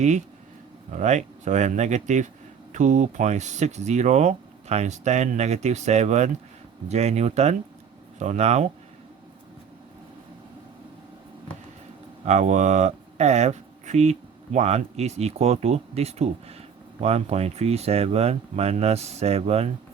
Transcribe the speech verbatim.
All right, so I have negative two point six zero times ten negative seven J Newton. So now our F thirty-one is equal to this two. one point three seven minus seven